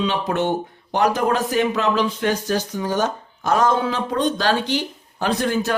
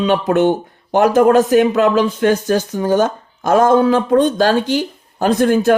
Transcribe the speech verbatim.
ఉన్నప్పుడు వాళ్ళతో కూడా సేమ్ ప్రాబ్లమ్స్ ఫేస్ చేస్తుంది కదా. అలా ఉన్నప్పుడు దానికి అనుసరించాలి